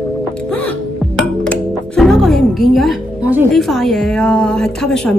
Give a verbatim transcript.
啊！做咩一個嘢唔見嘅？睇下先，呢塊嘢啊，係吸喺上面。